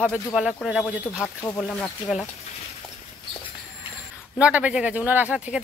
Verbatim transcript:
হবে দুবেলা করে রাখবো, যেহেতু ভাত খাবো বললাম রাত্রিবেলা। নটা বেজে গেছে, ওনার আশা থেকে